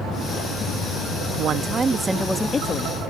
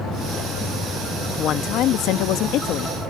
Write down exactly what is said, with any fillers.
One time, the center was in Italy.